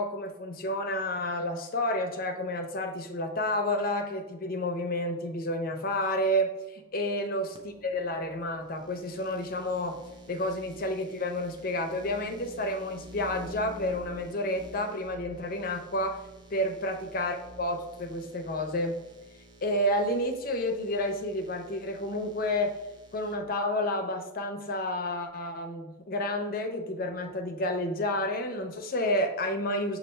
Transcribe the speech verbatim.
come funziona la storia, cioè come alzarti sulla tavola, che tipi di movimenti bisogna fare e lo stile dell'area remata. Queste sono, diciamo, le cose iniziali che ti vengono spiegate. Ovviamente staremo in spiaggia per una mezz'oretta prima di entrare in acqua per praticare un po' tutte queste cose. E all'inizio io ti direi sì, di partire comunque con una tavola abbastanza um, grande che ti permetta di galleggiare. Non so se hai mai usato